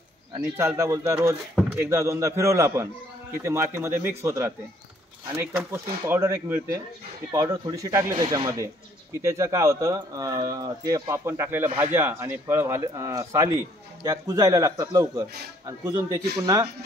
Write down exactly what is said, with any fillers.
आणि चालता बोलता रोज एकदा दोनदा फिरवलं आपण की ते मातीमध्ये मिक्स होत राहते. आणि एक कंपोस्टिंग पावडर एक मिळते, ती पावडर थोडीशी टाकली त्याच्यामध्ये की त्याचं काय होतं, ते आपण टाकलेल्या भाज्या आणि फळ भाले साली त्या कुजायला लागतात लवकर आणि कुजून त्याची पुन्हा